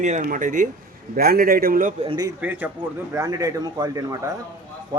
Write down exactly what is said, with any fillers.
అనమాట. ఇది బ్రాండెడ్ ఐటెంలో అంటే ఇది పేరు చెప్పకూడదు, బ్రాండెడ్ ఐటమ్ క్వాలిటీ అనమాట.